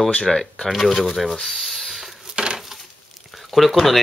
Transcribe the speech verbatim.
下ごしらえ完了でございます。これ今度ね